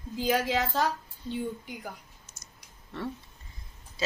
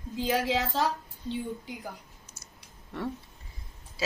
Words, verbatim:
दिया गया था यूटी का।